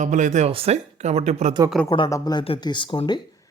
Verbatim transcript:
డబ్బులు అయితే వస్తాయి. కాబట్టి ప్రతి ఒక్కరు కూడా డబ్బులు అయితే తీసుకోండి.